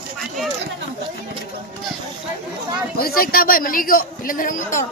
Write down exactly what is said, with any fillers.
Uy, sige tabay, maligo. Ilan na ng motor?